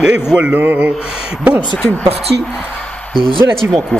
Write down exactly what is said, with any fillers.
Et voilà. Bon, c'était une partie relativement courte.